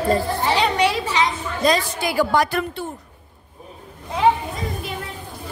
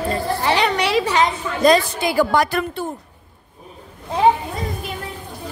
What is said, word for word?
अरे मेरी भैंस। Let's take a bathroom tour.